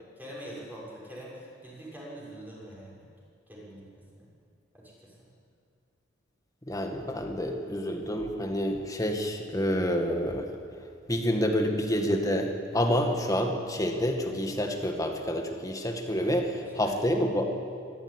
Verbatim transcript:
Kerem'e yazık oldu. Kerem gelirken üzüldüm yani. Kerem'in gitmesine. Açıkçası. Yani ben de üzüldüm. Hani şey ee, bir günde böyle bir gecede ama şu an şeyde çok iyi işler çıkıyor fabrikada çok iyi işler çıkıyor ve haftaya mı bu?